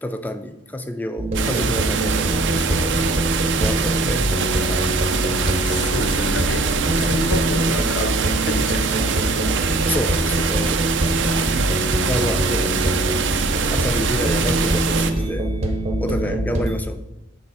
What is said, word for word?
ただ単に稼ぎを稼ぎをそうなんですけど、まあまあ明るい時代を待っているということで、お互い頑張りましょう。